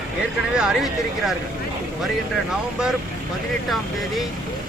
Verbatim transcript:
ஏற்கனவே அறிவித்திருக்கிறார்கள். வருகின்ற நவம்பர் பதினெட்டாம் தேதி